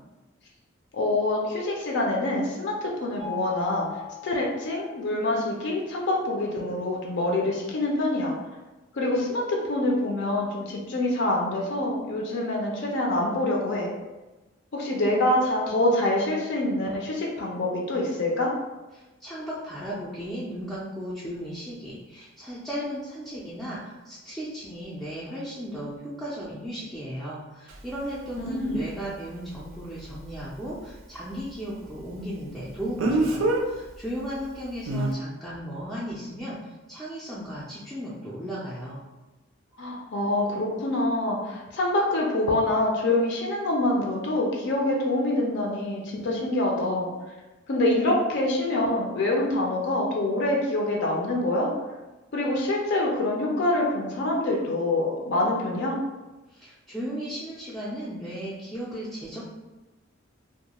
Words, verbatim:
어, 휴식 시간에는 스마트폰을 보거나 스트레칭, 물 마시기, 창밖 보기 등으로 좀 머리를 식히는 편이야. 그리고 스마트폰을 보면 좀 집중이 잘 안 돼서 요즘에는 최대한 안 보려고 해. 혹시 뇌가 더 잘 쉴 수 있는 휴식 방법이 또 있을까? 창밖 바라보기, 눈 감고 조용히 쉬기, 사- 짧은 산책이나 스트레칭이 뇌에 훨씬 더 효과적인 휴식이에요. 이런 활동은 음. 뇌가 배운 정보를 정리하고 장기 기억으로 옮기는 데 도움을 줘요. 조용한 환경에서 음. 잠깐 멍하니 있으면 창의성과 집중력도 올라가요. 아, 그렇구나. 창밖을 보거나 조용히 쉬는 것만으로도 기억에 도움이 된다니 진짜 신기하다. 근데 이렇게 쉬면 외운 단어가 더 오래 기억에 남는 거야? 그리고 실제로 그런 효과를 본 사람들도 많은 편이야? 조용히 쉬는 시간은 뇌의 기억을 재정